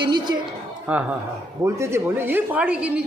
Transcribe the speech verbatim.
नीचे हाँ हाँ हाँ बोलते थे, बोले ये पहाड़ी के नीचे